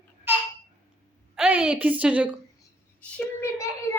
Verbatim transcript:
Ay pis çocuk. Şimdi de